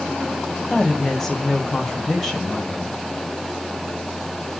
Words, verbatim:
That admits of no contradiction, my lord.